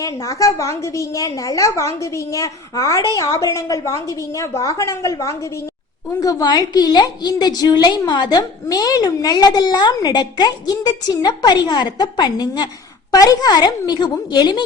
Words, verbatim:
நகை வாங்குவீங்க, நிலம் வாங்குவீங்க, ஆடை ஆபரணங்கள் வாங்குவீங்க, வாகனங்கள் வாங்குவீங்க. உங்க வாழ்க்கையில இந்த ஜூலை மாதம் மேலும் நல்லதெல்லாம் நடக்க இந்த சின்ன பரிகாரத்தை பண்ணுங்க. பரிகாரம் மிகவும் எளிமை.